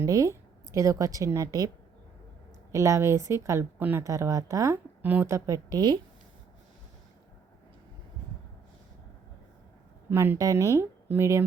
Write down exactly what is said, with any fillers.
అండి ఇది ఒక చిన్న టిప్. ఇలా వేసి కలుపుకున్న తర్వాత మూత పెట్టి మంటని మీడియం